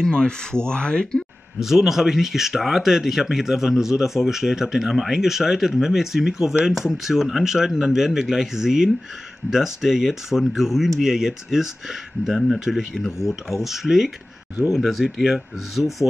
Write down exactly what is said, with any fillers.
mal vorhalten. So, noch habe ich nicht gestartet. Ich habe mich jetzt einfach nur so davor gestellt, habe den einmal eingeschaltet. Und wenn wir jetzt die Mikrowellenfunktion anschalten, dann werden wir gleich sehen, dass der jetzt von grün, wie er jetzt ist, dann natürlich in rot ausschlägt. So, und da seht ihr sofort